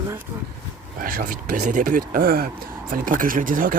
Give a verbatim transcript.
J'ai envie de peser des putes. Euh, fallait pas que je le dise au